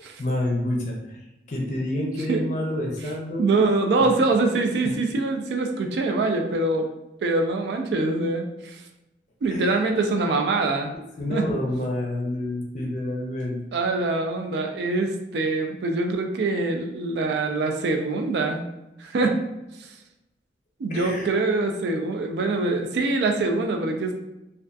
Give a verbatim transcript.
Ay, pucha, que te digan que eres malo besando. No, no, no, o sea, o sea, sí, sí, sí, sí, lo- sí lo escuché, vaya, pero, pero no manches, o sea, literalmente es una mamada. Es una mamada, literalmente. A la onda, este, pues yo creo que la, la segunda, yo creo la segunda, bueno, sí, la segunda, porque es